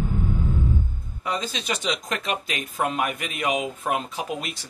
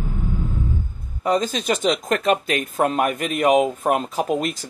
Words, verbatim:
Uh, this is just a quick update from my video from a couple weeks ago.